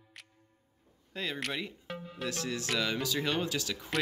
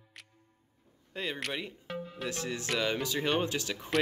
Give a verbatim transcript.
Hey everybody, this is uh, Mister Hill with just a quick